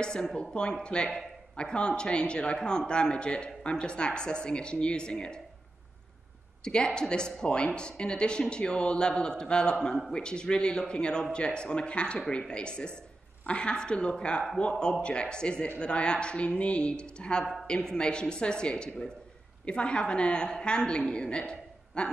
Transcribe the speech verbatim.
Simple, point, click. I can't change it, I can't damage it, I'm just accessing it and using it. To get to this point, in addition to your level of development, which is really looking at objects on a category basis, I have to look at what objects is it that I actually need to have information associated with. If I have an air handling unit,